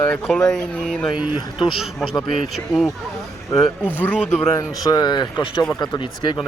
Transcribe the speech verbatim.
Kolejni, no i tuż można powiedzieć u, u wrót wręcz Kościoła katolickiego.